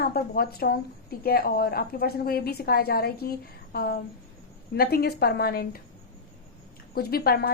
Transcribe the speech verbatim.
यहाँ पर बहुत स्ट्रॉन्ग, ठीक है। और आपके पर्सन को ये भी सिखाया जा रहा है कि नथिंग इज परमानेंट, कुछ भी परमानेंट